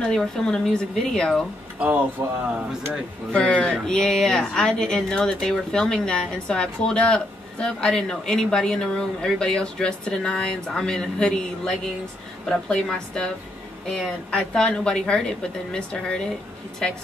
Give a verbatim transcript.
They were filming a music video. Oh, for uh, what's that? For yeah, yeah. yeah. I didn't know that they were filming that, and so I pulled up. Stuff. I didn't know anybody in the room. Everybody else dressed to the nines. I'm in a hoodie, leggings, but I played my stuff, and I thought nobody heard it, but then Mister heard it. He texted